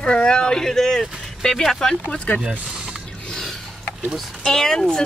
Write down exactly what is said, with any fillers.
Bro, you did. Baby, have fun? What's good? Yes. It was. And. Oh.